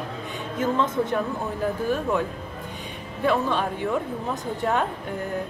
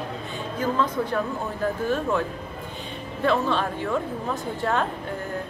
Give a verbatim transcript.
Yılmaz Hoca'nın oynadığı rol. Ve onu arıyor. Yılmaz Hoca e,